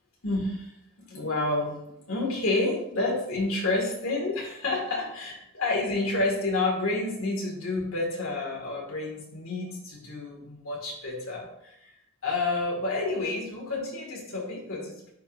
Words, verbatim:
Wow. Okay, that's interesting. That is interesting. Our brains need to do better. Our brains need to do much better. Uh, but anyways, we'll continue this topic because it's